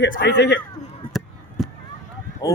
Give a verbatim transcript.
Take it, take it.